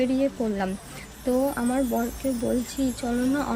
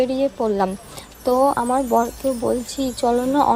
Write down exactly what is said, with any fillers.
বেরিয়ে পড়লাম। তো আমার বরকে বলছি চলো না